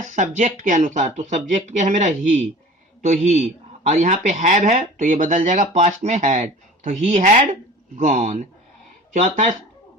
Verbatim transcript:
Subject के अनुसार, तो सब्जेक्ट क्या है मेरा ही, तो ही, और यहाँ पे हैव है तो ये बदल जाएगा पास्ट में हैड, तो ही हैड गॉन। चौथा